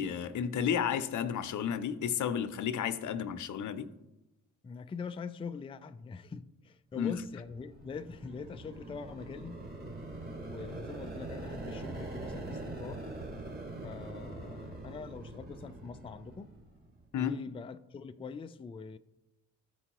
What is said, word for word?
آه، انت ليه عايز تقدم على الشغلانه دي؟ ايه السبب اللي مخليك عايز تقدم على الشغلانه دي؟ اكيد يا باشا عايز شغل يعني يعني هو مم. بص يعني لقيت لقيت شغل تبع مجالي، وزي ما قلت لك انا بحب الشغل يكون مثلا في استقرار. فانا لو اشتغلت مثلا في مصنع عندكم مم. وبقى شغل كويس و-